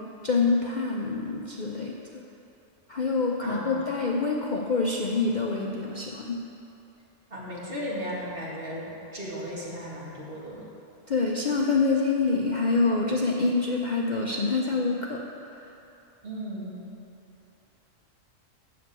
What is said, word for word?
侦探之类的，还有可能会带微恐或者悬疑的，我也比较喜欢。啊，美剧里面感觉这种类型还蛮多的。对，像《犯罪心理》，还有之前英剧拍的《神探夏洛克》。嗯。